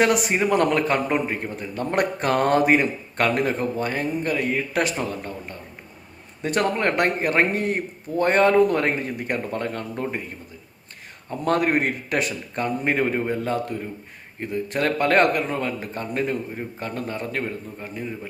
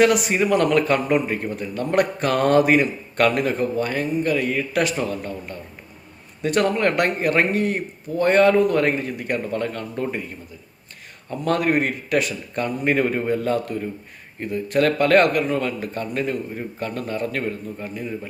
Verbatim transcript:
ചില സിനിമ നമ്മൾ കണ്ടുകൊണ്ടിരിക്കുമ്പോഴത്തേനും നമ്മുടെ കാതിനും കണ്ണിനൊക്കെ ഭയങ്കര ഇറിറ്റേഷനൊക്കെ ഉണ്ടാവുന്നുണ്ട്. എന്നുവെച്ചാൽ നമ്മൾ ഇടങ്ങി ഇറങ്ങി പോയാലോ എന്ന് വരെങ്കിലും ചിന്തിക്കാറുണ്ട് പടം കണ്ടുകൊണ്ടിരിക്കുമ്പോഴത്തേനും. അമ്മാതിരി ഒരു ഇറിറ്റേഷൻ, കണ്ണിന് ഒരു വല്ലാത്തൊരു ഇത്. ചില പല ആൾക്കാരോട് കണ്ടിട്ട് കണ്ണിന് ഒരു കണ്ണ് നിറഞ്ഞു വരുന്നു, കണ്ണിനൊരു